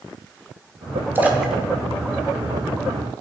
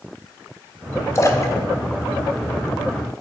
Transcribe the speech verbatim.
(no speech)